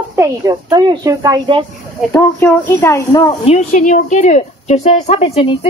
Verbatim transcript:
ているという集会です。東京医大の入試における女性差別について